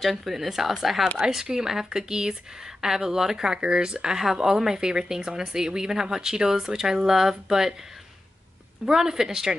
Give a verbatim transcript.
junk food in this house. I have ice cream, I have cookies, I have a lot of crackers, I have all of my favorite things, honestly. We even have hot Cheetos, which I love, but we're on a fitness journey.